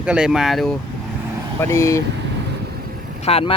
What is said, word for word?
ก็เลยมาดูพอดีผ่านมา